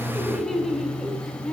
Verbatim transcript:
(no speech)